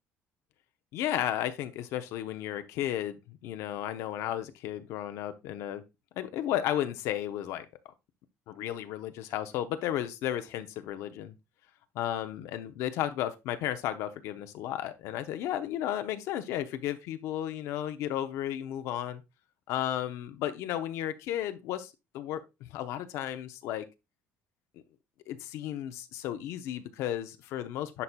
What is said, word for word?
Yeah, I think especially when you're a kid, you know, I know when I was a kid growing up in a I it wa I wouldn't say it was like a really religious household, but there was there was hints of religion. Um, and they talked about my parents talked about forgiveness a lot, and I said, "Yeah, you know, that makes sense. Yeah, you forgive people, you know, you get over it, you move on." Um, but you know, when you're a kid, what's the work? A lot of times, like it seems so easy because for the most part